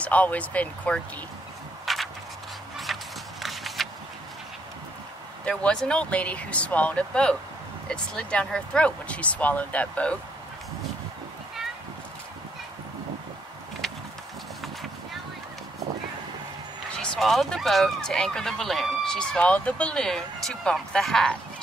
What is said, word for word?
It's always been quirky. There was an old lady who swallowed a boat. It slid down her throat when she swallowed that boat. She swallowed the boat to anchor the balloon. She swallowed the balloon to bump the hat.